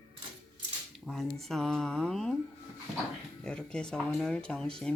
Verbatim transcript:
완성. 이렇게 해서 오늘 점심